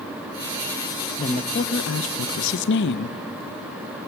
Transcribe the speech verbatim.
Then the porter asked what was his name.